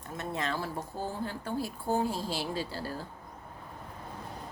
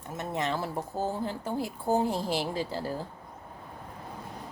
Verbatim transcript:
อันมันยาวมันบ่โค้งฮะต้องเฮ็ดโค้งแห้งๆเด้อจ้ะเด้อ